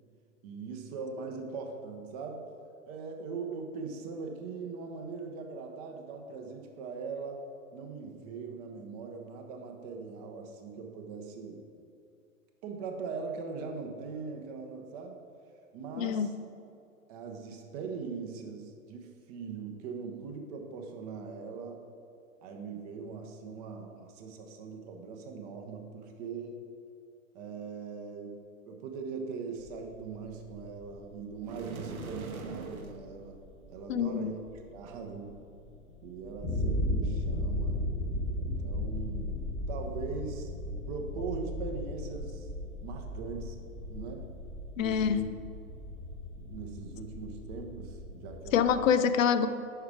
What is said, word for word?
E isso é o mais importante, sabe? É, eu, eu pensando aqui numa maneira de agradar, de dar um presente para ela, não me veio na memória nada material assim que eu pudesse comprar para ela, que ela já não tem, que ela não sabe. Mas as experiências de filho que eu não pude proporcionar a ela, aí me veio assim uma, uma sensação de cobrança enorme, porque é, eu poderia ter saído mais com ela, indo mais no supermercado com ela. Ela adora ir no mercado e ela sempre me chama. Então, talvez propor experiências marcantes, né? É. Nesses últimos tempos, já que Tem ela uma coisa que ela